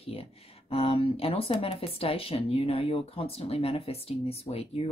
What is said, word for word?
here. Um, and also manifestation, you know, you're constantly manifesting this week. You